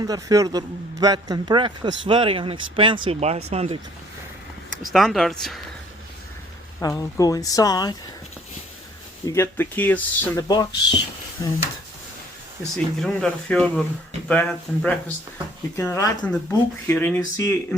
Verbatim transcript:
Further bed and breakfast, very inexpensive by Icelandic standards. I'll go inside. You get the keys in the box, and you see Grundarfjörður bed and breakfast. You can write in the book here, and you see in